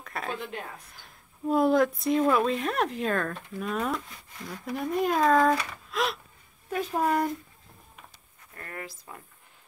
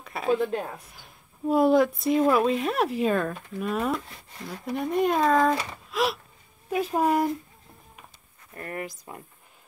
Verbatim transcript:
Okay. For the nest. Well, let's see what we have here. No, nothing in there. There's one. There's one.